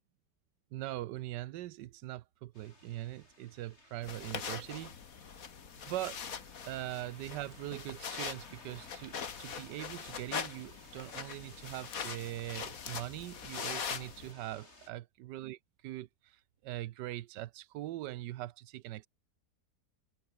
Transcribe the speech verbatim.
No, Uniandes, it's not public. Uniandes, it's a private university, but uh, they have really good students because to to be able to get in, you don't only need to have the money, you also need to have a really good uh, grades at school, and you have to take an exam.